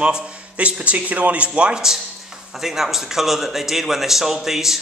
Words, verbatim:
off. This particular one is white. I think that was the colour that they did when they sold these.